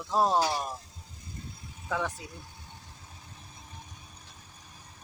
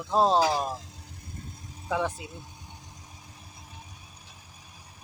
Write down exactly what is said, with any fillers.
ท่อกาฬสินธุ์